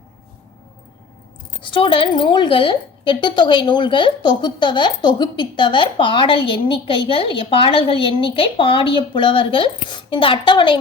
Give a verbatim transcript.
Student நூல்கள், எட்டுத்தொகை நூல்கள், தொகுத்தவர், தொகுப்பித்தவர், பாடல் எண்ணிக்கைகள், பாடல்கள் எண்ணிக்கை, பாடிய புலவர்கள். இந்த அட்டவணை